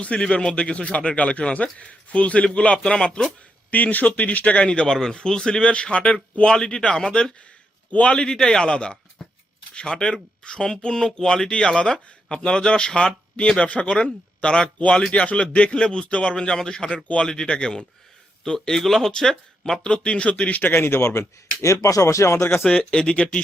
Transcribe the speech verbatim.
স্লিভের মধ্যে কিছু শার্টের কালেকশন আছে। ফুল স্লিভগুলো আপনারা মাত্র তিনশো তিরিশ টাকায় নিতে পারবেন। ফুল স্লিভের শার্টের কোয়ালিটিটা, আমাদের কোয়ালিটিটাই আলাদা, শার্টের সম্পূর্ণ কোয়ালিটি আলাদা। আপনারা যারা শার্ট নিয়ে ব্যবসা করেন তারা কোয়ালিটি আসলে দেখলে বুঝতে পারবেন যে আমাদের শার্টের কোয়ালিটিটা কেমন। তো এইগুলো হচ্ছে মাত্র তিনশো তিরিশ টাকায় নিতে পারবেন। এর পাশাপাশি আমাদের কাছে এদিকে টি